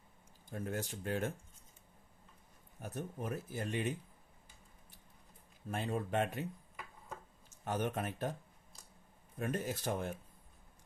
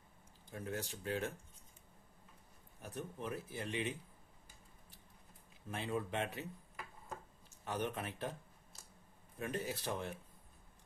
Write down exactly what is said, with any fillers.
ரெண்டு waste blade, அது ஒரு எல்இடி நைன் வோல்ட் பேட்டரி, அது ஒரு கனெக்டர், ரெண்டு எக்ஸ்ட்ரா ஒயர்.